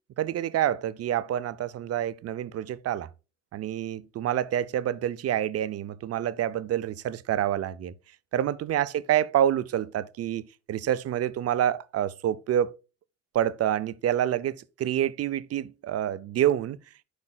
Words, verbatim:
कधी-कधी काय होतं, की आपण आता समजा एक नवीन प्रोजेक्ट आला आणि तुम्हाला त्याच्याबद्दलची आयडिया नाही. मग तुम्हाला त्याबद्दल रिसर्च करावा लागेल. तर मग तुम्ही असे काय पाऊल उचलतात, की रिसर्चमध्ये तुम्हाला अ, सोपं पडतं आणि त्याला लगेच क्रिएटिव्हिटी अ, देऊन